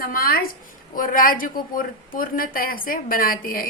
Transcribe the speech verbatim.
समाज और राज्य को पूर्णतः से बनाती है।